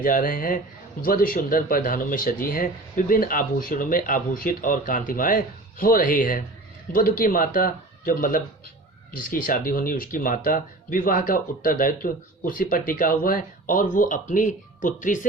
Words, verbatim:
जा रहे हैं। वधु सुंदर परिधानों में सजी हैं, विभिन्न आभूषणों में आभूषित और कांतिमय हो रही है। वधु की माता, जो मतलब जिसकी शादी होनी उसकी माता, विवाह का उत्तरदायित्व उसी पर टिका हुआ है और वो अपनी पुत्री से